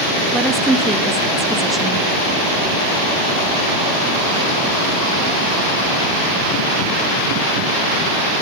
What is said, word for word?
Let us complete this exposition.